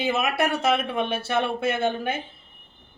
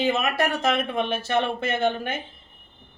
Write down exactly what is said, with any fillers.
ఈ వాటర్ తాగటం వల్ల చాలా ఉపయోగాలు ఉన్నాయి.